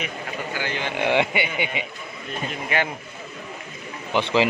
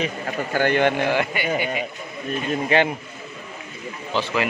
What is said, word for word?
Atau kerayuan diizinkan posko